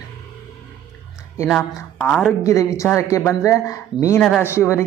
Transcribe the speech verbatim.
ಇನ್ನು ಆರೋಗ್ಯದ ವಿಚಾರಕ್ಕೆ ಬಂದರೆ ಮೀನರಾಶಿಯವರಿಗೆ